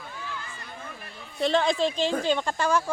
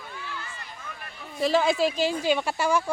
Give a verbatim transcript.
Silo ay si Kenji, makatawa ko.